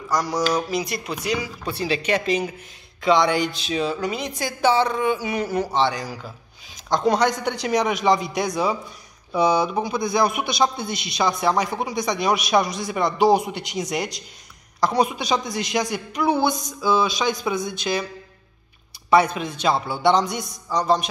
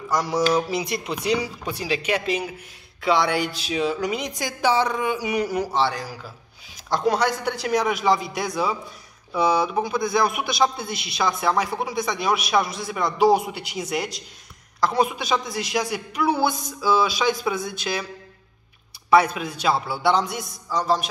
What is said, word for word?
Am mințit puțin, puțin de capping, că are aici luminițe, dar nu, nu are încă. Acum hai să trecem iarăși la viteză. După cum puteți vedea, o sută șaptezeci și șase, am mai făcut un test adineauri și ajunsese pe la două sute cincizeci. Acum o sută șaptezeci și șase plus șaisprezece, paisprezece upload. Dar am zis, v-am